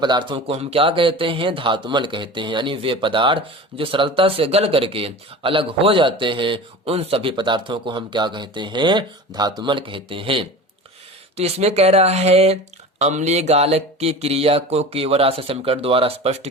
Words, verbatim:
पदार्थों को हम क्या कहते हैं, धातुमल कहते हैं। यानी वे पदार्थ जो सरलता से गल करके अलग हो जाते हैं, उन सभी पदार्थों को हम क्या कहते हैं, धातुमल कहते हैं। तो इसमें कह रहा है अम्लीय गालक की क्रिया को केवल रासायनिक समीकरण द्वारा स्पष्ट